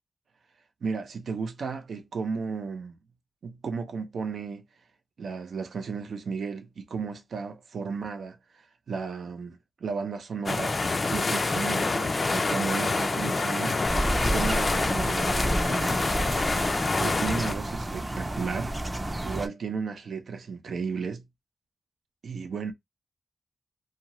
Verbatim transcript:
Mira, si te gusta eh, cómo, cómo compone las, las canciones Luis Miguel y cómo está formada la, la banda sonora, cómo se acomoda con las canciones, cómo eh, tiene una voz espectacular, igual tiene unas letras increíbles y bueno.